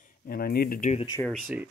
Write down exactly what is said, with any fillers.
and I need to do the chair seat.